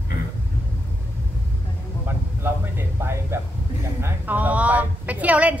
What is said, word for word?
มันเราไม่ได้ไปแบบอย่างนั้นเราไปไปเที่ยวเล่น